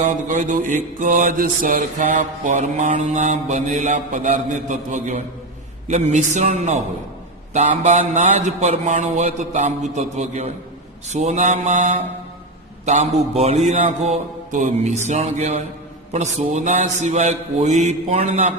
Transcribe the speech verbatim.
કહી દઉં, એક જ સરખા પરમાણુના બનેલા પદાર્થને તત્વ કહેવાય. એટલે મિશ્રણ ન હોય. તાંબાના જ પરમાણુ હોય તો તાંબુ તત્વ કહેવાય. સોનામાં તાંબુ ભળી નાખો તો મિશ્રણ કહેવાય. પણ સોના સિવાય કોઈ પણ ના